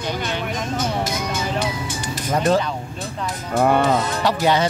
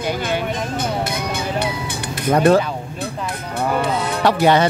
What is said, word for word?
Là đưa, đưa tóc dài hay